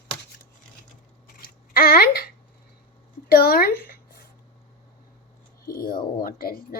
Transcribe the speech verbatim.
and turn here. What is